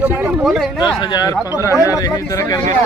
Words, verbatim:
दस हजार पंद्रह हजार इस तरह करके